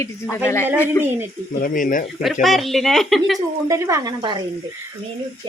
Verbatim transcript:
ഒരു പരലിനെ ചൂണ്ടല് വാങ്ങണം പറയുന്നുണ്ട് മീൻ